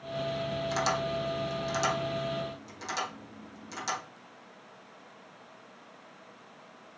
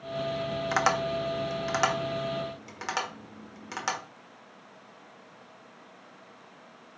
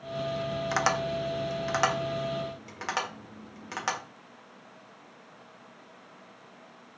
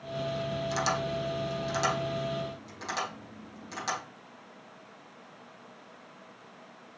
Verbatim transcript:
(no speech)